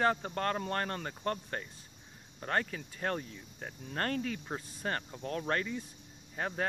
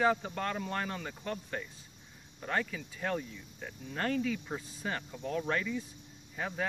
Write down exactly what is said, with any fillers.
out the bottom line on the club face, but I can tell you that ninety percent of all righties have that